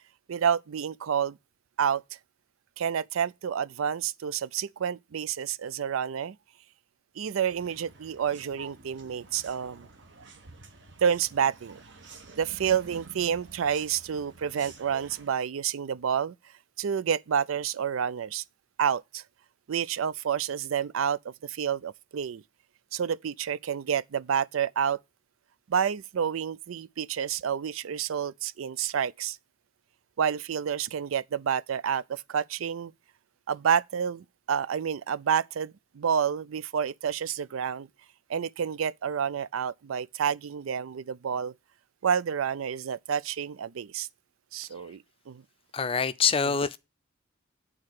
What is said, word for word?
without being called out, can attempt to advance to subsequent bases as a runner, either immediately or during teammates' um, turns batting. The fielding team tries to prevent runs by using the ball to get batters or runners out, which uh, forces them out of the field of play. So the pitcher can get the batter out by throwing three pitches, uh, which results in strikes, while fielders can get the batter out of catching a battle uh, I mean a batted ball before it touches the ground, and it can get a runner out by tagging them with the ball while the runner is not touching a base. So mm, All right. So